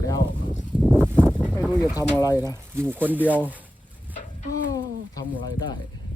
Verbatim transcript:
แล้วไม่รู้จะทำอะไรนะอยู่คนเดียวทำอะไรได้